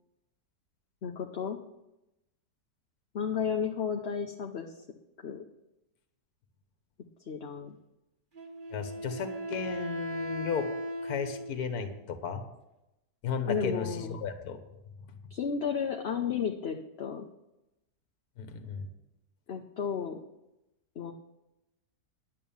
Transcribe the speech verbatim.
なこと？漫画読み放題サブスク一覧。いや著作権料返しきれないとか、日本あ、でだけの市場も、やと。Kindle Unlimited、うんうんうん。えっと、も